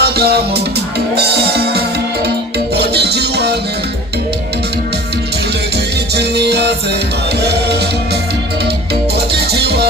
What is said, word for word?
Agamo, what did you want? You let it in me, I say, what did you want?